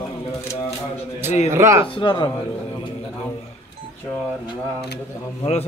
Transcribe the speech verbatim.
రా